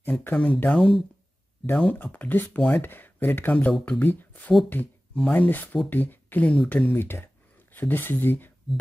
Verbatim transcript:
and coming down down up to this point where it comes out to be forty minus forty kilonewton meter. So this is the